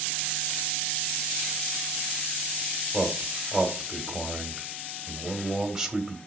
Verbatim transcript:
Up, up, they climbed, in one long sweeping